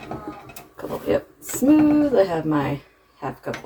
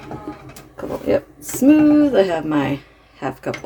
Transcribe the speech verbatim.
Yep, smooth. I have my half cup